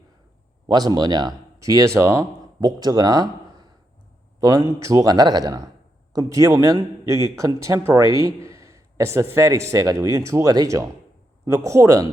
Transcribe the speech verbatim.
와서 뭐냐? 뒤에서 목적어나 또는 주어가 날아가잖아. 그럼 뒤에 보면 여기 contemporary aesthetics 해가지고 이건 주어가 되죠. 근데 콜은